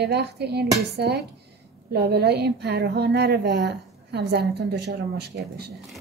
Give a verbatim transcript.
وقتی این ریسک لابلای این پره ها نره و همزنتون دچار مشکل بشه.